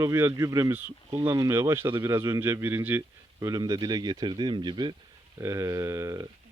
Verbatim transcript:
Mikrobiyal gübremiz kullanılmaya başladı. Biraz önce birinci bölümde dile getirdiğim gibi. Ee,